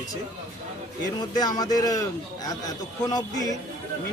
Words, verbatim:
এর মধ্যে আমাদের এতক্ষণ অবধি